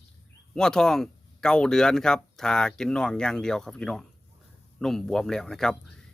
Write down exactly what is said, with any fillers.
งัวทองเก้าเดือนครับทากินน่องอย่างเดียวครับพี่น้องนุ่มบวมแล้วนะครับ